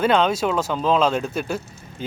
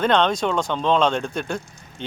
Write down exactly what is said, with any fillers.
അതിനാവശ്യമുള്ള സംഭവങ്ങൾ അതെടുത്തിട്ട്